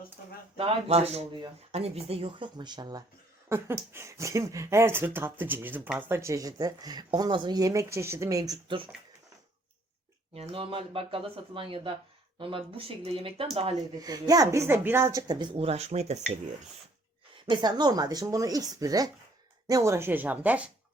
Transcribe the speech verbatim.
Daha güzel var. Oluyor. Anne bizde yok yok maşallah. Her tür tatlı çeşidi, pasta çeşidi. Ondan sonra yemek çeşidi mevcuttur. Yani normal bakkalda satılan ya da normal bu şekilde yemekten daha lezzetli oluyor. Ya biz de birazcık da biz uğraşmayı da seviyoruz. Mesela normalde şimdi bunun X biri ne uğraşacağım der.